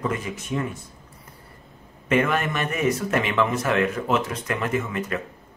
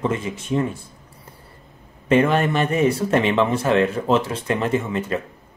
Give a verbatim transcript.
proyecciones. Pero además de eso también vamos a ver otros temas de geometría